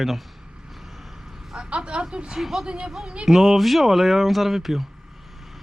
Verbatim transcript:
No. A, a, a tu ci wody nie, nie... No wziął, ale ja ją zaraz wypił.